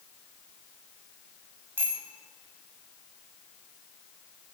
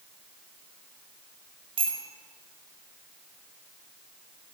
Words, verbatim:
(no speech)